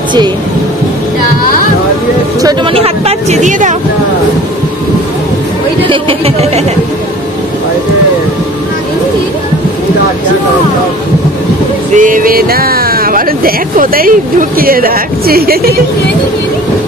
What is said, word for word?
ছোট মনি হাত পাচ্ছে, দিয়ে দাও। দেবে না, আবার দেখ কোথায় ঢুকিয়ে রাখছে।